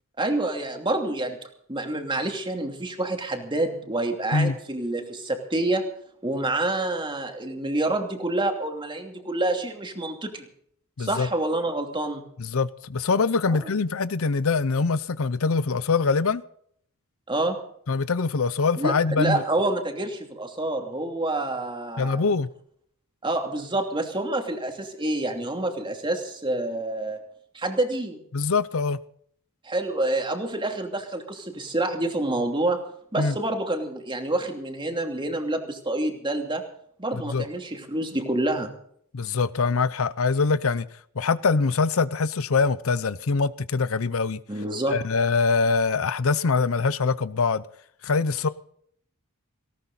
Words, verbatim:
أيوه، ي برضه يعني م م معلش يعني ما فيش واحد حدّاد وهيبقى قاعد إمم. في ال في السبتية ومعاه المليارات دي كلّها أو الملايين دي كلّها، شيء مش منطقي، صح بالضبط. والّا أنا غلطان؟ بالضبط، بس هو برضه كان آه. بيتكلّم في حتّة إن ده إن هُم أساسًا كانوا بيتاجروا في الآثار غالبًا؟ آه. كانوا بيتاجروا في الآثار لأ، فعادي بقى إن لأ، هو ما تاجرش في الآثار، هو كان أبوه. آه بالضبط، بس هُم في الأساس إيه، يعني هُم في الأساس حدّادين. بالضبط آه. حلو، آآ أبوه في الآخر دخّل قصة السلاح دي في الموضوع، بس إمم. برضه كان يعني واخد من هنا لهنا ملبّس طاقية ده لده، برضه ما بالضبط. تعملش الفلوس دي كلّها. بالضبط، آه معاك حق، عايز أقول لك يعني وحتى المسلسل تحسّه شوية مُبتذل، فيه مَط كده غريب أوي، بالضبط. آآ أحداث ما ما لهاش علاقة ببعض، خالد الصاوي